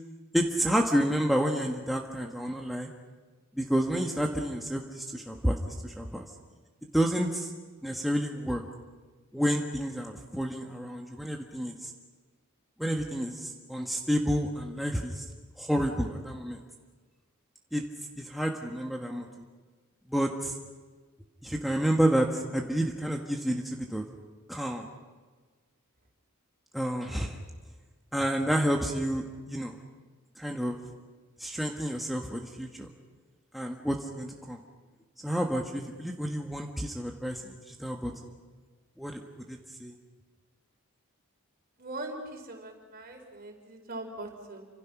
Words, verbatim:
It's hard to remember when you're in the dark times, I will not lie. Because when you start telling yourself this too shall pass, this too shall pass, it doesn't necessarily work when things are falling around you, when everything is when everything is unstable and life is horrible at that moment. It's it's hard to remember that motto. But if you can remember that, I believe it kind of gives you a little bit of calm. Um, and that helps you, you know, kind of strengthen yourself for the future and what's going to come. So how about you? If you believe only one piece of advice in a digital bottle, what would it say? One piece of advice in a digital bottle.